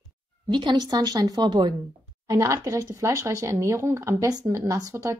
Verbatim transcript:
Wie kann ich Zahnstein vorbeugen? Eine artgerechte fleischreiche Ernährung, am besten mit Nassfutter,